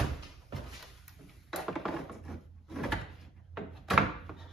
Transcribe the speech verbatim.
(no speech)